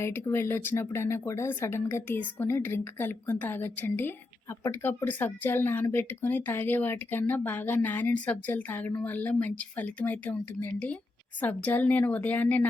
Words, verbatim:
బయటకు వెళ్ళొచ్చినప్పుడన్నా కూడా సడన్గా తీసుకుని డ్రింక్ కలుపుకొని తాగొచ్చండి. అప్పటికప్పుడు సబ్జాలు నానబెట్టుకుని తాగే వాటికన్నా బాగా నానిన సబ్జాలు తాగడం వల్ల మంచి ఫలితం అయితే ఉంటుందండి. సబ్జాలు నేను ఉదయాన్నే